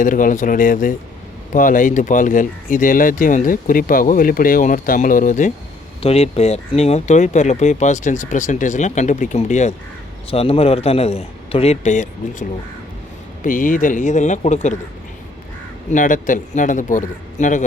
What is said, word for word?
எதிர்காலம் சொல்ல கிடையாது. பால் ஐந்து பால்கள் இது எல்லாத்தையும் வந்து குறிப்பாக வெளிப்படையாக உணர்த்தாமல் வருவது தொழிற்பெயர். நீங்கள் வந்து தொழிற்பெயரில் போய் பாஸ்ட் டென்ஸ் ப்ரெசன்ட் டென்ஸ்லாம் கண்டுபிடிக்க முடியாது. ஸோ அந்த மாதிரி வரதான் அது தொழிற்பெயர் அப்படின்னு சொல்லுவோம். இப்போ ஈதல் ஈதல்னால் கொடுக்கறது, நடத்தல் நடந்து போகிறது, நடக்க